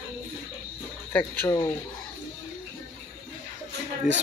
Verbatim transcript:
Factor. This